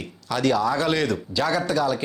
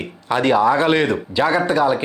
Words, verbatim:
అది ఆగలేదు. జాగ్రత్తగా